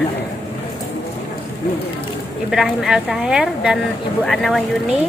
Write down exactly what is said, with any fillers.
Ibrahim El Taher dan Ibu Ana Wahyuni